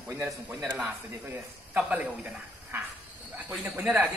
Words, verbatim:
Kunyara sung kunyara last dia kau kapal le hobi tanah. Ha. Kunyara kunyara